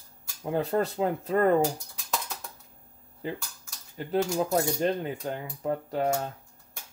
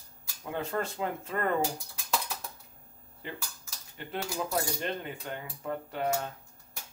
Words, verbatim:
when I first went through, it, it didn't look like it did anything, but uh,